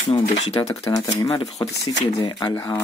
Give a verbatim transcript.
נו, בשיטת הקטנה תמימה, לפחות עשיתי את זה על ה...